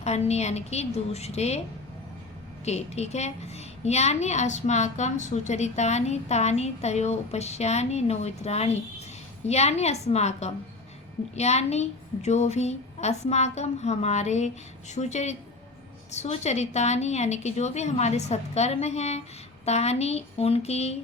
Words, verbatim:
अन्य यानी कि दूसरे के, ठीक है। यानी अस्माकं सुचरितानि तानि तयो उपस्यानि नो इतराणि, यानी अस्माकं यानी जो भी, अस्माकं हमारे, सुचरित सुचरितानि यानी कि जो भी हमारे सत्कर्म हैं, तानि उनकी,